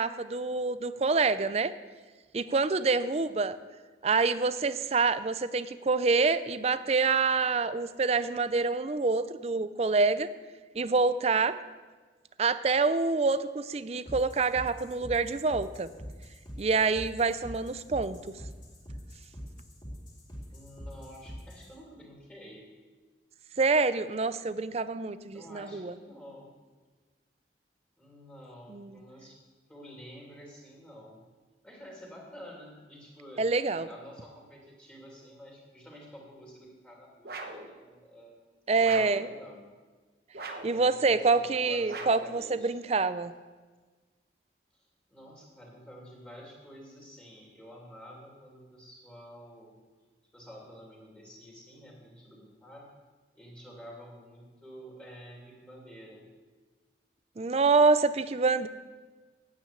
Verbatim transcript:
do, do colega, né? E quando derruba, aí você, sa- você tem que correr e bater a- os pedaços de madeira um no outro do colega e voltar até o outro conseguir colocar a garrafa no lugar de volta. E aí vai somando os pontos. Não, acho, acho que eu nunca brinquei. Sério? Nossa, eu brincava muito Eu disso na acho que rua. não. Não, pelo Hum, menos que eu lembro assim, não. Mas parece ser bacana. E, tipo, É legal. legal, não só competitivo, assim, mas justamente então por você brincar na rua também é, é muito É. legal. E você, qual Não pode que, ser qual que você diferente. brincava? Nossa, cara, eu brincava de várias coisas assim. Eu amava quando o pessoal, tipo, o pessoal do condomínio descia assim, né, pra gente brincar. E a gente jogava muito é, pique-bandeira. Nossa, pique